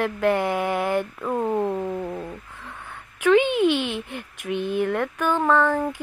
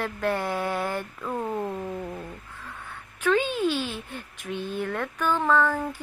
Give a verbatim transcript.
bed. Oh, tree, tree, little monkey.